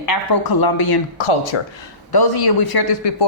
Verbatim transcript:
Afro-Colombian culture. Those of you, we've shared this before.